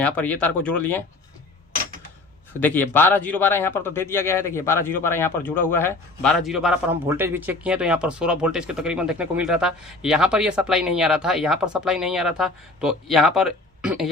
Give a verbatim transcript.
यहाँ पर ये तार को जोड़ लिए। देखिए बारह जीरो बारह यहाँ पर तो दे दिया गया है। देखिए बारह जीरो बारह यहाँ पर जुड़ा हुआ है। बारह जीरो बारह पर हम वोल्टेज भी चेक किए तो यहाँ पर सोलह वोल्टेज के तकरीबन देखने को मिल रहा था। यहाँ पर ये सप्लाई नहीं आ रहा था, यहाँ पर सप्लाई नहीं आ रहा था, तो यहाँ पर